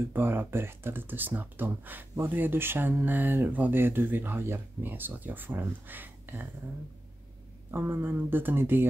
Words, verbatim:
Bara berätta lite snabbt om vad det är du känner, vad det är du vill ha hjälp med, så att jag får en, eh, ja, men en liten idé